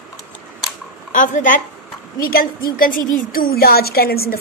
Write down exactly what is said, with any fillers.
After that, we can you can see these two large cannons in the